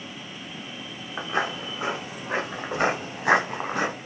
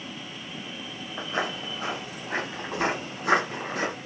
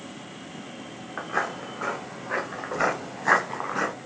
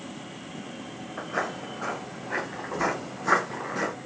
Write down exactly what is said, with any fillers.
(no speech)